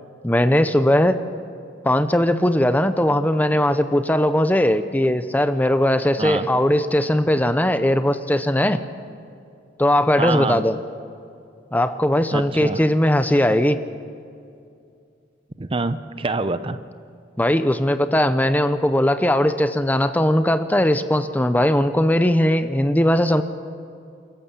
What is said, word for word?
मैंने सुबह पाँच छह बजे पूछ गया था ना, तो वहां पे मैंने वहां से पूछा लोगों से कि सर मेरे को ऐसे ऐसे हाँ आवड़ी स्टेशन पे जाना है, एयरपोर्ट स्टेशन है, तो आप एड्रेस हाँ बता दो। हाँ। आपको भाई सुन के अच्छा। इस चीज में हंसी आएगी। हाँ, क्या हुआ था? भाई उसमें पता है मैंने उनको बोला कि आवड़ी स्टेशन जाना था, उनका पता है रिस्पॉन्स तुम्हें भाई, उनको मेरी हि- हिंदी भाषा